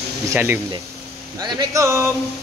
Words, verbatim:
Di Salim deh. Assalamualaikum.